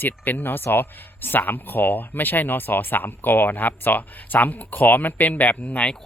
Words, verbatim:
สิทธิ์เป็นนสสามขอไม่ใช่นสสามกนะครับสสามขอมันเป็นแบบไหน